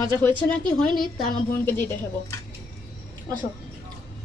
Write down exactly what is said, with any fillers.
মজা হয়েছে নাকি হয়নি তা আমার বোনকে দিয়ে দেখাবো। আসো।